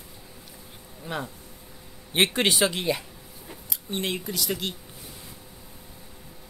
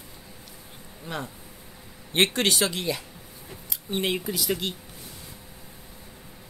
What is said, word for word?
まあゆっくりしときや。みんなゆっくりしとき。